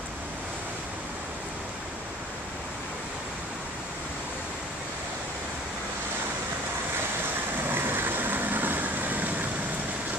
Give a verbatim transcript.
(no speech)